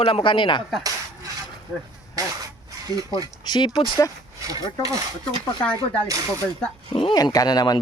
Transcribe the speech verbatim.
Wala mo kanina? Seafood. Seafood na. Ito ko, ito ko pagkain ko dahil sa pabansa. Yan ka na naman.